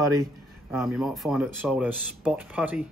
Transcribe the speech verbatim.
putty. Um, you might find it sold as spot putty.